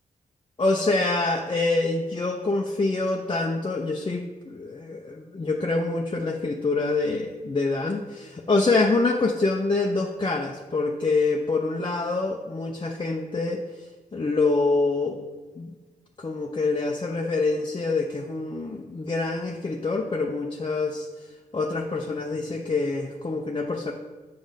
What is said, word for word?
O sea, eh, yo confío tanto, yo soy, eh, yo creo mucho en la escritura de, de Dan. O sea, es una cuestión de dos caras, porque por un lado, mucha gente lo, como que le hace referencia de que es un gran escritor, pero muchas otras personas dicen que es como que una persona